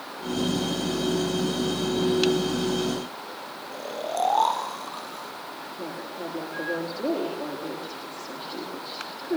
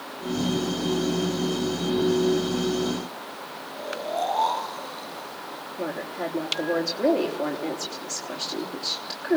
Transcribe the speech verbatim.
Robert had not the words ready for an answer to this question, which